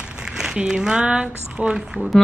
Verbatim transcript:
T Max, Whole Foods.